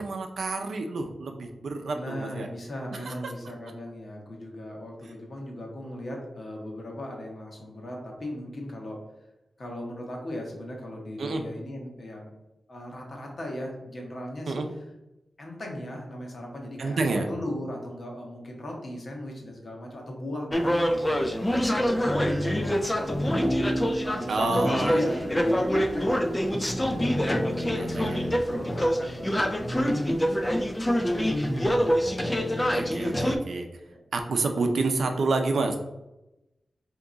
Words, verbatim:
Malah kari loh, lebih berat dong, Mas, Nah, ya? bisa, memang bisa kadang ya, aku juga waktu ke Jepang juga aku ngelihat, eee, beberapa ada yang langsung berat, tapi mungkin kalau kalau menurut aku ya, sebenarnya kalau di dunia Mhm. ini yang yang, eee, rata-rata ya, generalnya sih Mhm. enteng ya, namanya sarapan. Jadi kayak Enteng ya? telur atau enggak, eee, mungkin roti, sandwich dan segala macam, atau buah pagi gitu. That's not the point, dude. That's not the point, dude. I told you not to fuck up these ways, Oh. and if I would ignore it, they would still be there. You can't tell me different because you haven't proved to be different, and you proved to be the other way, so you can't deny it. Oke Until oke. Aku sebutin satu lagi, Mas.